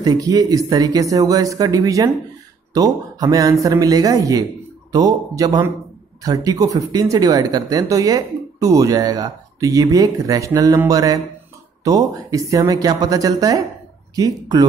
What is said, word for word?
देखिए इस तरीके से होगा इसका डिवीजन, तो हमें आंसर मिलेगा ये। तो जब हम थर्टी को फिफ्टीन से डिवाइड करते हैं तो ये टू हो जाएगा, तो ये भी एक रैशनल नंबर है। तो इससे हमें क्या पता चलता है कि